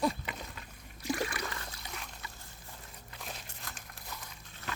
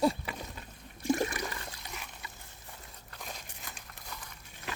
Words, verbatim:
(no speech)